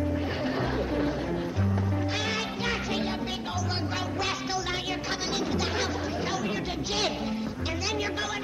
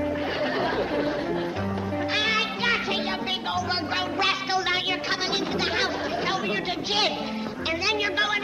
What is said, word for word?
I gotcha, you big overgrown rascal. Now you're coming into the house to show you to Jim. And then you're going